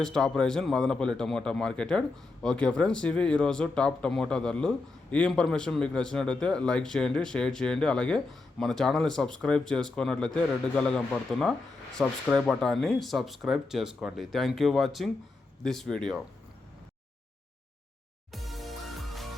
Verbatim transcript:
Top Ryzen Madanapalle tomato market yard. Okay friends, ఇవి ఈరోజు top tomato ధరలు. ఈ ఇన్ఫర్మేషన్ మీకు నచ్చినట్లయితే లైక్ చేయండి, షేర్ చేయండి. అలాగే మన ఛానల్ని సబ్స్క్రైబ్ చేసుకున్నట్లయితే రెడ్ కలర్ కనపడుతున్న సబ్స్క్రైబ్ బటాన్ని సబ్స్క్రైబ్ చేసుకోండి. Thank you watching this video.